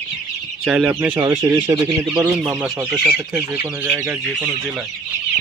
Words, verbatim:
চাইলে আপনি সরাসরি এসে দেখে নিতে পারবেন বা আমরা শর্ত সাপেক্ষে যে কোনো জায়গায় যে কোনো জেলায়